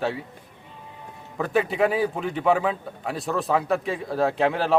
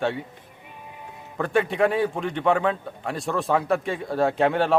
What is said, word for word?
द्यावी. प्रत्येक ठिकाणी पोलीस डिपार्टमेंट आणि सर्व सांगतात की कॅमेरा लावा.